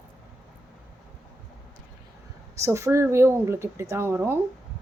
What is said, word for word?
So full view உங்களுக்கு இப்படி தான் வரும்.